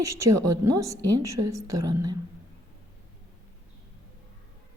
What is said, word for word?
І ще одну з іншої сторони.